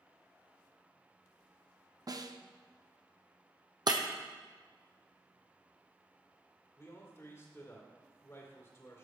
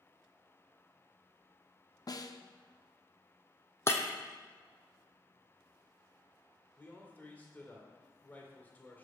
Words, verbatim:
We all three stood up, rifles to our